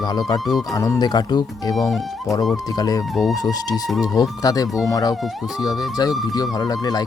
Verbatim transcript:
ভালো কাটুক, আনন্দে কাটুক এবং পরবর্তীকালে বউ ষষ্ঠী শুরু হোক, তাতে বৌমারাও খুব খুশি হবে। যাই হোক, ভিডিও ভালো লাগলে লাইক